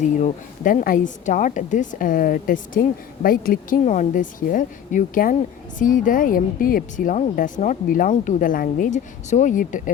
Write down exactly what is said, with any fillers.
zero. Then I start this uh, testing by clicking on this here. You can see the empty epsilon does not belong to the language, so it uh,